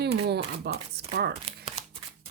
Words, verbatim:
more about Spark.